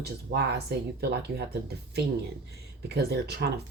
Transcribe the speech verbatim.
which is why I say you feel like you have to defend, because they're trying to